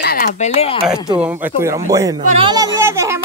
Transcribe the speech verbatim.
las peleas. Estuvo, estuvieron buenas. Pero no le dije, dejemos